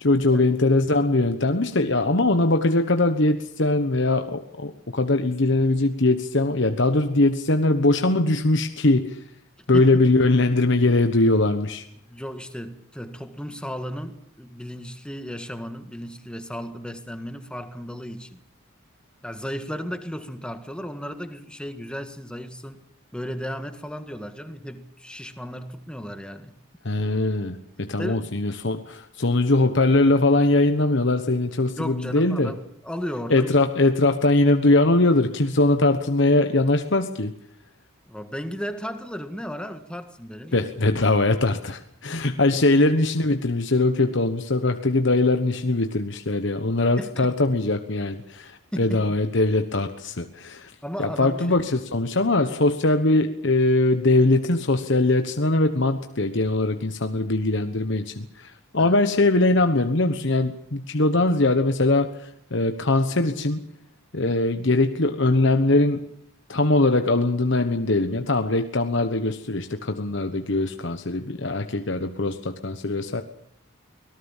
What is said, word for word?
Çok çok enteresan bir yöntemmiş de ya, ama ona bakacak kadar diyetisyen veya o, o- o kadar ilgilenebilecek diyetisyen, ya daha doğrusu diyetisyenler boşa mı düşmüş ki böyle bir yönlendirme gereği duyuyorlarmış. Yo işte te- toplum sağlığının, bilinçli yaşamanın, bilinçli ve sağlıklı beslenmenin farkındalığı için. Yani zayıfların da kilosunu tartıyorlar. Onlara da gü- şey güzelsin, zayıfsın, böyle devam et falan diyorlar canım. Hep şişmanları tutmuyorlar yani. He, e tamam De, olsun, yine son, sonucu hoparlörle falan yayınlamıyorlarsa yine çok yok sıkıntı canım, değil de adam alıyor orada bir etraf şey. etraftan yine duyan oluyordur. Kimse ona tartılmaya yanaşmaz ki. Ben gider tartılırım. Ne var abi? Tartsın beni. Be bedavaya tartı. Ha, şeylerin işini bitirmişler, o kötü olmuş. Sokaktaki dayıların işini bitirmişler ya. Onlar artık tartamayacak mı yani? Bedavaya devlet tartısı. Ama Ya adam farklı bir bakış şey. açısı olmuş ama sosyal bir e, devletin sosyalliği açısından evet mantıklı ya, genel olarak insanları bilgilendirme için. Ama ben Evet. şeye bile inanmıyorum, biliyor musun? Yani kilodan ziyade mesela e, kanser için e, gerekli önlemlerin tam olarak alındığına emin değilim. Yani tamam, reklamlarda gösteriyor işte kadınlarda göğüs kanseri, erkeklerde prostat kanseri vesaire.